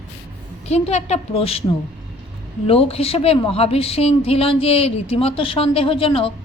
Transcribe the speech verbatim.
কিন্তু একটা প্রশ্ন, লোক হিসেবে মহাবীর সিং ধিলন যে রীতিমতো সন্দেহজনক